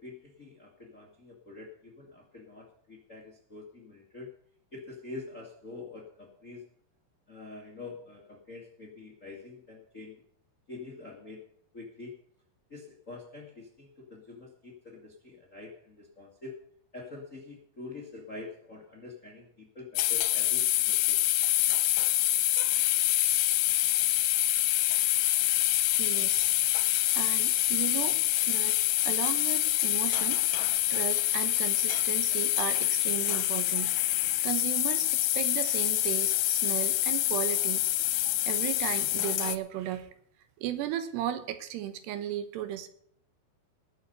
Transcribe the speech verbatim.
repeatedly after launching a product. Even after launch, feedback is closely monitored. If the sales are slow or the company's uh, you know uh, complaints may be rising, then change, changes are made quickly. This constant listening to consumers keeps the industry alive and responsive. F M C G truly survives on understanding people better every single day. Yes. And you know that along with emotion, trust, and consistency are extremely important. Consumers expect the same taste, smell, and quality every time they buy a product. Even a small exchange can lead to dis-